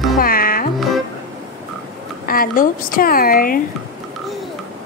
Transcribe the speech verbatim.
quack, a loop star.